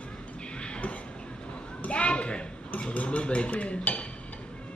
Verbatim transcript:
Okay, a little bit of bacon.